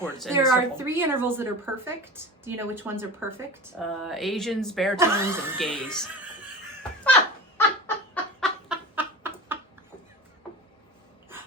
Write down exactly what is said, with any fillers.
There are circle. three intervals that are perfect. Do you know which ones are perfect? Uh, Asians, baritones, and gays.